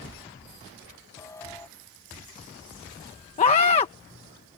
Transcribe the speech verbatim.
(no speech)